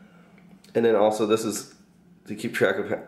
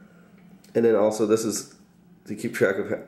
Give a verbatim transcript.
And then also this is to keep track of